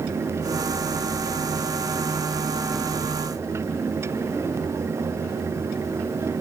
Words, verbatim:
(no speech)